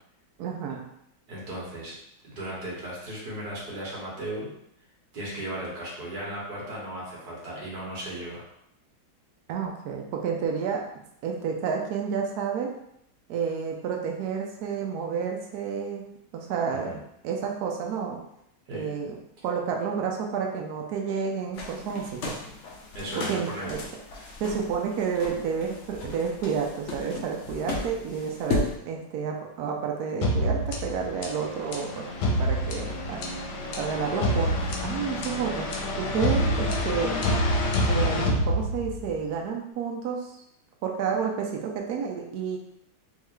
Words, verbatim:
Ajá. Entonces, durante las tres primeras peleas amateur, tienes que llevar el casco. Ya en la cuarta no hace falta y no, no se lleva. Ah, ok. Porque en teoría, este, cada quien ya sabe eh, protegerse, moverse, o Ujú. sea, esas cosas, ¿no? Eh, Eh, colocar los brazos para que no te lleguen, cosas así. Eso es, no Porque poner. eh, se supone que debes, debes, debes cuidarte, o sea, debes saber cuidarte y debes saber, este, ap- aparte de cuidarte, pegarle al otro para que, a- para ganar los puntos. Ah, eso es otra. Ustedes, este, eh, ¿cómo se dice? Ganan puntos por cada golpecito que tengan y,